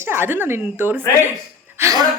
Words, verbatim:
ಅದನ್ನು ನೀನು ತೋರಿಸ್ತೀನಿ.